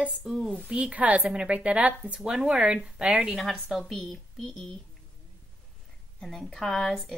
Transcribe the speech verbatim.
Ooh, because. I'm going to break that up. It's one word, but I already know how to spell B. B E. And then cause is